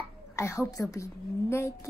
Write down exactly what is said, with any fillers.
I hope they'll be naked.